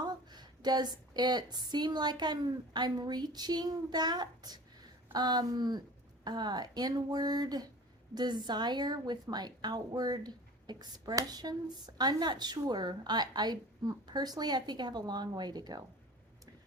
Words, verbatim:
Does it seem like I'm I'm reaching that um, uh, inward desire with my outward expressions? I'm not sure. I, I personally, I think I have a long way to go.